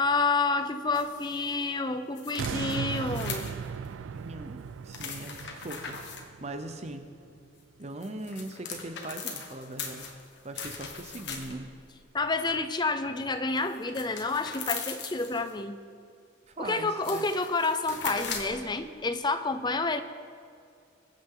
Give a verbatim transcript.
Oh, que fofinho, cupidinho. Sim, é fofo. Mas assim, eu não, não sei o que, é que ele faz, não, pra falar a verdade. Eu acho que ele só fica seguindo. Talvez ele te ajude a ganhar vida, né? Não, acho que faz sentido pra mim. Faz. O que, que, o, o que, que o coração faz mesmo, hein? Ele só acompanha ou ele